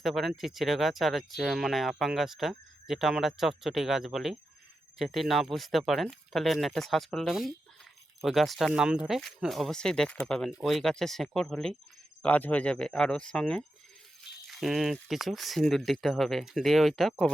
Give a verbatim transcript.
দেখতে পারেন চিচিড়ে গাছ আর মানে আপাং গাছটা, যেটা আমরা চটচটি গাছ বলি। যদি না বুঝতে পারেন তাহলে নেটে সার্চ করে নেবেন, ওই গাছটার নাম ধরে অবশ্যই দেখতে পাবেন। ওই গাছের শেকড় হলেই কাজ হয়ে যাবে, আর ওর সঙ্গে কিছু সিঁদুর দিতে হবে, দিয়ে ওইটা